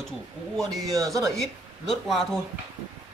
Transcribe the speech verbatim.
chủ cũ đi rất là ít, lướt qua thôi.